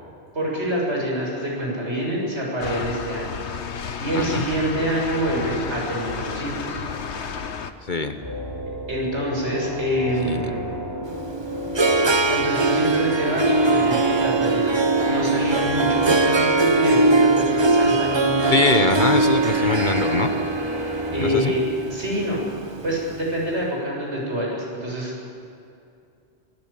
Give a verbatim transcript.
Porque las ballenas, haz de cuenta, vienen, se aparean este año. Y el siguiente año vuelven a tener los chicos. Sí. Entonces, eh, entonces el tema y las ballenas no salían mucho porque las saltan. Sí, ajá, eso es lo que estoy imaginando, ¿no? ¿No es así? Eh, sí, no. Pues depende de la época en donde tú vayas. Entonces,